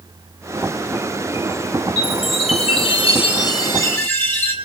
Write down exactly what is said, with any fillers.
(no speech)